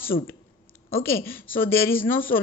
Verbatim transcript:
suit. Okay, so there is no solution.